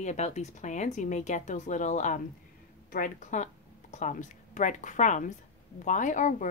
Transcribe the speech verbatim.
about these plans, you may get those little um, bread cl crumbs. Breadcrumbs. Why are words